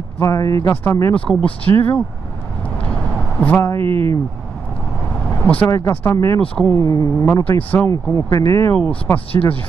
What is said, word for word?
vai gastar menos combustível, vai... você vai gastar menos com manutenção, como pneus, pastilhas de